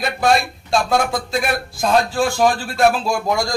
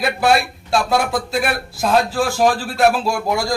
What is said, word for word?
target পাই তা আপনারা প্রত্যেকের সাহায্য সহযোগিতা এবং বড়